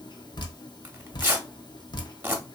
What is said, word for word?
(no speech)